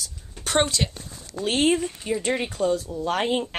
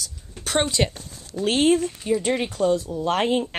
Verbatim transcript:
Pro tip, leave your dirty clothes lying